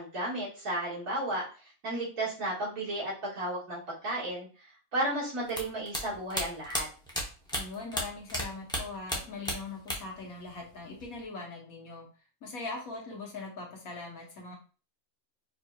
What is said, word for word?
gamit sa halimbawa ng ligtas na pagbili at paghawak ng pagkain para mas madaling maisa buhay ang lahat. Ayun, maraming salamat po ha, at malinaw na po sa akin ang lahat ng ipinaliwanag ninyo. Masaya ako at lubos na nagpapasalamat sa mga